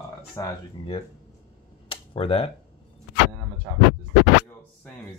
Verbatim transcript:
uh, size we can get for that. And then I'm gonna chop up this potato, same